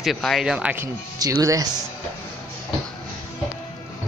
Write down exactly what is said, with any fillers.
Active item, I can do this.